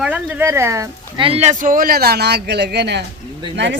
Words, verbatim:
குழந்தை வேற நல்ல சோலைதான் ஆக்களுக்கு